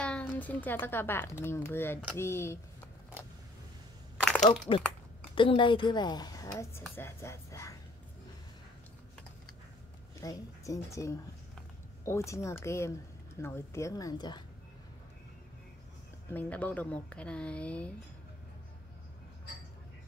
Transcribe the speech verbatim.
Xin chào tất cả bạn, mình vừa đi ốc đực từng đây thứ về. Đấy, chương trình 오징어 game nổi tiếng này chưa? Mình đã bốc được một cái này.